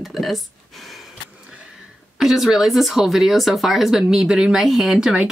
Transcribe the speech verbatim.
this. I just realized this whole video so far has been me putting my hand to my